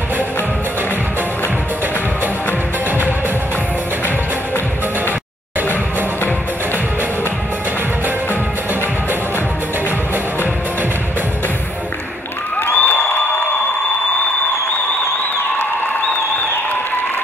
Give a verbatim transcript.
(no speech)